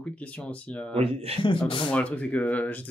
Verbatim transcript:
Beaucoup de questions aussi. Euh... Oui. Ah, de toute façon, moi, le truc, c'est que j'étais